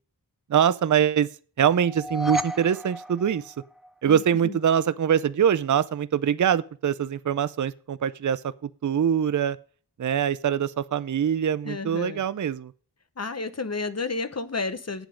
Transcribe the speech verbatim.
Nossa, mas realmente, assim, muito interessante tudo isso. Eu gostei muito Uhum. da nossa conversa de hoje. Nossa, muito obrigado por todas essas informações, por compartilhar a sua cultura, né, a história da sua família, muito Aham. legal mesmo. Ah, eu também adorei a conversa.